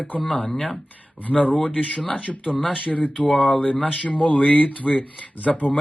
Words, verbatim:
переконання в народі, що начебто наші ритуали, наші молитви за померлих